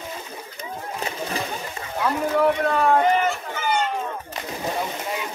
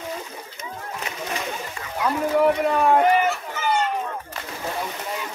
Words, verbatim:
I'm gonna go over there.